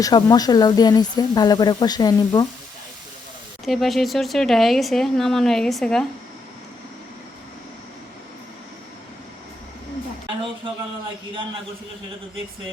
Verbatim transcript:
সব মশলাও দিয়ে নিছে, ভালো করে কষিয়ে নিব। তো এই পাশে চড়চড়িটা হয়ে গেছে, নামানো হয়ে গেছে গা। সকালবেলা কি রান্না করছিল সেটা তো দেখছে।